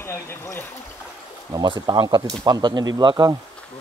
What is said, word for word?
Nah, masih terangkat itu pantatnya di belakang.